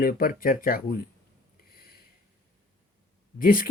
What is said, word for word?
पर चर्चा हुई, जिसकी